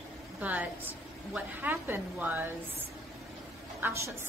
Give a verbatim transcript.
But what happened was, I should,